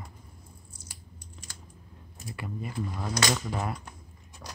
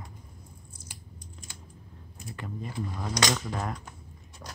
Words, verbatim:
Cảm giác mở nó rất là đã.